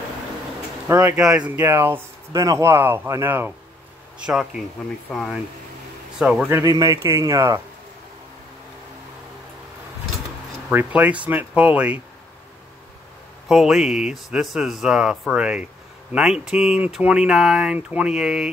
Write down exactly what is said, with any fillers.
Alright guys and gals, it's been a while, I know. Shocking, let me find. So we're going to be making a replacement pulley, pulleys. This is uh, for a nineteen, twenty-nine, twenty-eight,